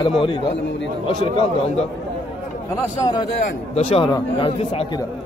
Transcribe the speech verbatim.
على مواليد على مواليد عشرة كام ده عندك؟ خلاص شهر هذا يعني ده شهر يعني تسعة كده